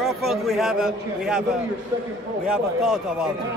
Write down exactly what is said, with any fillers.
Crawford, we have a we have a we have a thought about it.